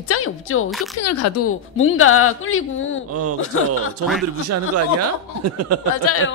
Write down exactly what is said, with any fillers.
입장이 없죠. 쇼핑을 가도 뭔가 꿀리고. 어, 그렇죠. 저분들이 무시하는 거 아니야? 맞아요.